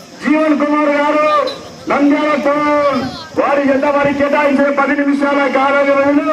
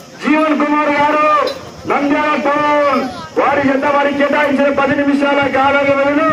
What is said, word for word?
జీవన్ కుమార్ గారు నంద్యాల టౌన్ వారి జత వారి కేటాయించిన పది నిమిషాల కాల వ్యవధిలో